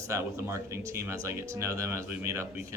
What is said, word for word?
that with the marketing team as I get to know them, as we meet up weekend